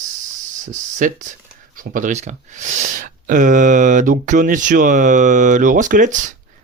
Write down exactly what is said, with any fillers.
sept. Je prends pas de risque. Hein. Euh, donc on est sur euh, le roi squelette.